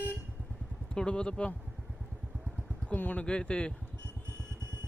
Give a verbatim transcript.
ਥੋੜ੍ਹਾ ਬਹੁਤ ਆਪਾਂ ਘੁੰਮਣ ਗਏ ਤੇ